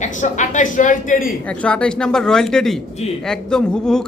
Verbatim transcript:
একশো আঠাশ royal teddy, একশো আঠাশ নাম্বার রয়্যাল টেডি, একদম হুবহু